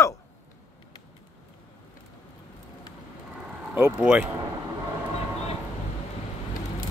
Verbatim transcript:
Oh boy.